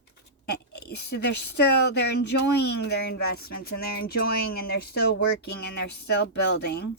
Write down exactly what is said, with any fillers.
so they're still, they're enjoying their investments, and they're enjoying, and they're still working, and they're still building.